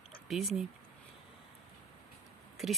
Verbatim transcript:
пізній.